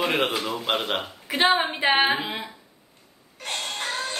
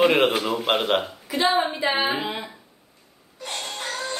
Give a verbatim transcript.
노래가 더 너무 빠르다. 그 다음 합니다. 음.